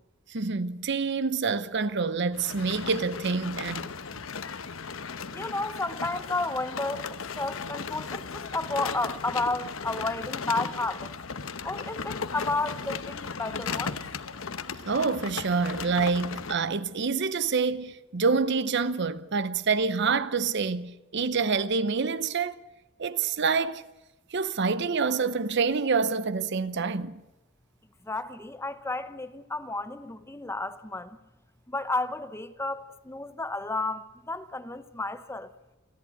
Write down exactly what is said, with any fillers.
Team self control. Let's make it a thing then. You know, sometimes I wonder if self control is just about, uh, about avoiding bad habits or is it about building better ones? Oh, for sure. Like, uh, it's easy to say don't eat junk food, but it's very hard to say eat a healthy meal instead. It's like you're fighting yourself and training yourself at the same time. Exactly. I tried making a morning routine last month, but I would wake up, snooze the alarm, then convince myself